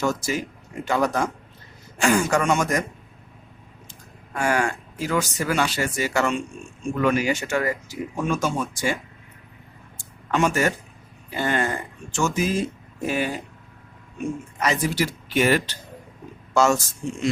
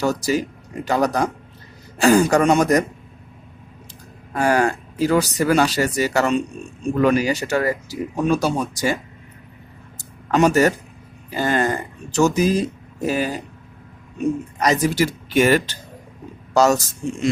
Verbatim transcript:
হচ্ছে একটু আলাদা, কারণ আমাদের ইরোর সেভেন আসে যে কারণগুলো নিয়ে, সেটার একটি অন্যতম হচ্ছে আমাদের যদি আইজিবিটির গেট পালস